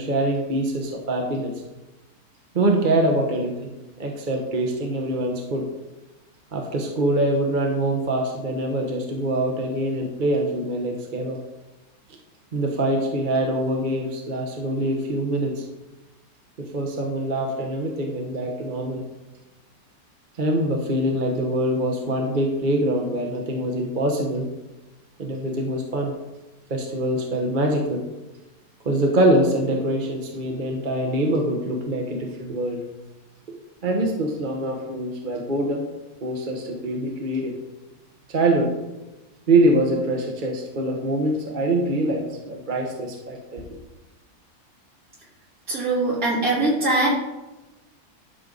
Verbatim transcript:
sharing pieces of happiness. No one cared about anything except tasting everyone's food. After school, I would run home faster than ever just to go out again and play until my legs gave up. The fights we had over games lasted only a few minutes before someone laughed and everything went back to normal. I remember feeling like the world was one big playground where nothing was impossible and everything was fun. Festivals felt magical because the colors and decorations made the entire neighborhood look like a different world. I miss those long afternoons where boredom forced us to be creative. Childhood really was a treasure chest full of moments I didn't realize were priceless back then. True, and every time